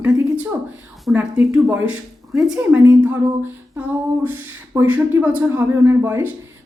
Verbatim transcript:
ওটা দেখেছো, ওনার তো একটু বয়স হয়েছে, মানে ধরো তাও পঁয়ষট্টি বছর হবে ওনার বয়স।